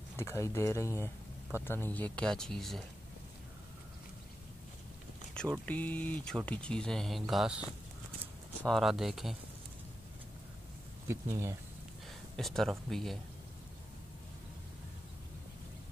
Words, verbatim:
दिखाई दे रही हैं, पता नहीं ये क्या चीज़ है। छोटी छोटी चीज़ें हैं, घास सारा देखें कितनी है। इस तरफ भी है।